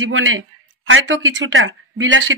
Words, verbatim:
জীবনে হয়তো কিছুটা বিলাসিতা